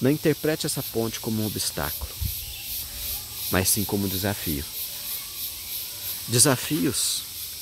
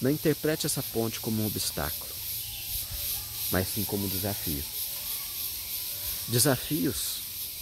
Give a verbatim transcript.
Não interprete essa ponte como um obstáculo, mas sim como um desafio. Desafios